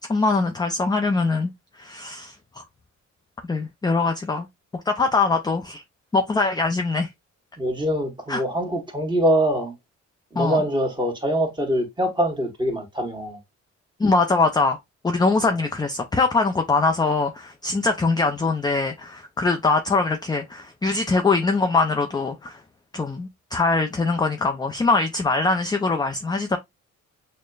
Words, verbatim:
천만 원을 달성하려면은, 그래, 여러 가지가 복잡하다, 나도. 먹고 살기 안 쉽네. 요즘 그 한국 경기가 너무 어, 안 좋아서 자영업자들 폐업하는 데도 되게 많다며. 음, 맞아, 맞아. 우리 노무사님이 그랬어. 폐업하는 곳 많아서 진짜 경기 안 좋은데, 그래도 나처럼 이렇게 유지되고 있는 것만으로도 좀 잘 되는 거니까 뭐 희망을 잃지 말라는 식으로 말씀하시더라고요.